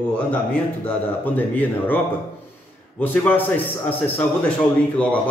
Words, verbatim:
o andamento da, da pandemia na Europa, você vai acessar, eu vou deixar o link logo abaixo,